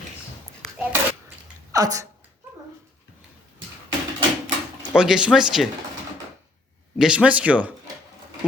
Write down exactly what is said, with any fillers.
Evet. At. O geçmez ki. Geçmez ki o.